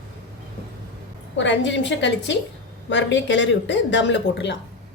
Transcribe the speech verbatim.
ஒரு அஞ்சு நிமிஷம் கழித்து மறுபடியும் கிளறி விட்டு தம்மில் போட்டுடலாம்.